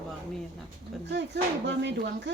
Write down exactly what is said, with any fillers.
บอกนี่ล่ะเคยเคยบ่แม่ดวงเคย